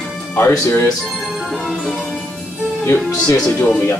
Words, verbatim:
Are you serious? You seriously duel me up?